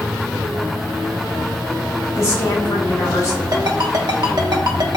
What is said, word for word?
The Stanford University.